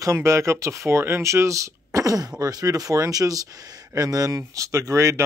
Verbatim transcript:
come back up to four inches or three to four inches, and then the grade down